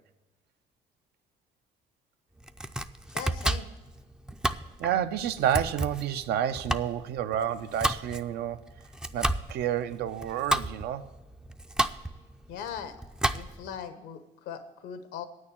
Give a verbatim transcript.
Yeah, this is nice, you know, this is nice, you know, walking around with ice cream, you know, not care in the world, you know. Yeah, if life would, could, could